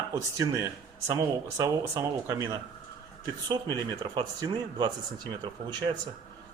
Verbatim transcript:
от стены самого, самого, самого камина пятьсот миллиметров, от стены двадцать сантиметров, получается